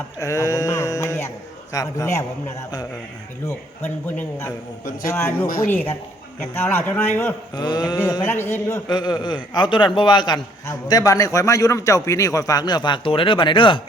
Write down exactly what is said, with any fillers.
เอาผมมามาเลี้ยงมาดูแลผมนะครับเป็นลูกเพิ่นผู้นึงครับแต่ว่าลูกผู้นี้กันอยากก้าวเล่าจังหน่อยเนาะอยากเดินไปทางอื่นเนาะเออๆๆเอาตัวนั้นบ่ว่ากันแต่บัดนี้ข่อยมาอยู่นำเจ้าปีนี้ข่อยฝากเนื้อฝากตัวได้เด้อบัดนี้เด้อ